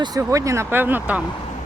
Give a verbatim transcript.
Сьогодні, напевно, там.